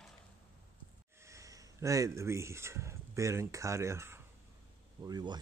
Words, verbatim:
Right, the wee bearing carrier, what are we watching?